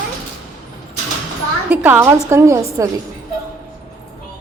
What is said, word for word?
ఇది కావాల్సుకొని చేస్తుంది.